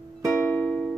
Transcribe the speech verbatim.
(no speech)